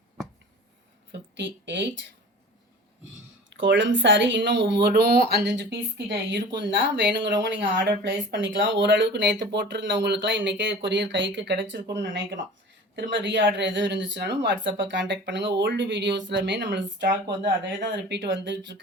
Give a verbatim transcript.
Fifty eight. கோலம் sorry இன்னும் ஒவ்வொரும் அஞ்சஞ்சு piece கிட்ட இருக்கும் தான். வேணுங்கிறவங்க நீங்கள் ஆர்டர் ப்ளேஸ் பண்ணிக்கலாம். ஓரளவுக்கு நேற்று போட்டிருந்தவங்களுக்குலாம் இன்றைக்கே கொரியர் கைக்கு கிடச்சிருக்கும்னு நினைக்கிறோம். திரும்ப ரீஆர்டர் எதுவும் இருந்துச்சுனாலும் வாட்ஸ்அப்பை கான்டாக்ட் பண்ணுங்கள். ஓல்டு வீடியோஸ்லுமே நம்மளுக்கு ஸ்டாக் வந்து அதே தான் ரிப்பீட் வந்துட்டு இருக்கு.